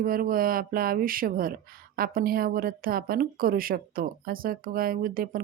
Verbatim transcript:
व आपलं आयुष्यभर आपण ह्या व्रत आपण करू शकतो. असं काय उद्यापन